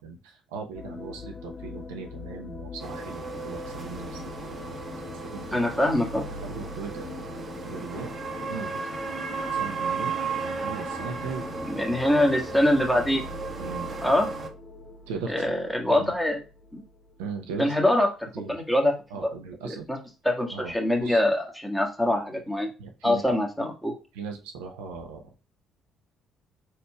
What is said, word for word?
奥北党公司dopo ottenere un sacco أنا فاهمك. من هنا للسنة اللي بعديه اه آه، الوضع انحدار اكتر. خد بالك الوضع في انحدار. الناس بتستخدم السوشيال ميديا عشان يأثروا على حاجات معينة. اه سامع سامع فوق. في ناس بصراحة